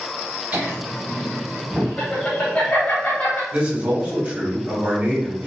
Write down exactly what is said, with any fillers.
This is also true of our native